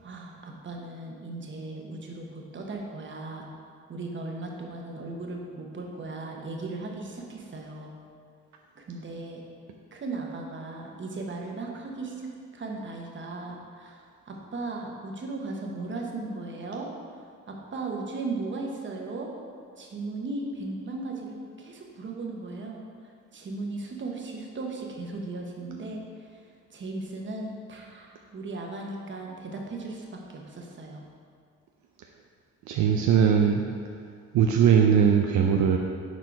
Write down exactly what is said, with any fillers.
"아 아빠는 인제 우주로 곧 떠날 거야. 우리가 얼마 동안은 얼굴을 못 볼 거야." 얘기를 하기 시작했어요. 근데 큰아가가 이제 말을 막 하기 시작한 아이가 "아빠 우주로 가서 뭘 하시는 거예요? 아빠 우주엔 뭐가 있어요?" 질문이 백만 가지를 계속 물어보는 거예요. 질문이 수도 없이 수도 없이 계속 이어지는데 제임스는 다 우리 아가니까 대답해 줄 수밖에 없었어요. 제임스는 우주에 있는 괴물을